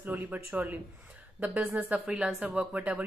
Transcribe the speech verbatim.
slowly but surely. The business, the freelancer work, whatever